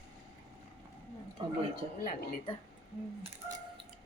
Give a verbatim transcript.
लागली तर